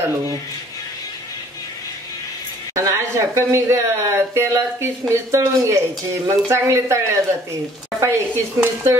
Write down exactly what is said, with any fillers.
आणि अशा कमी तेलात किसमिस तळून घ्यायची, मग चांगले तळल्या जाते. पाहिजे किसमिस तळ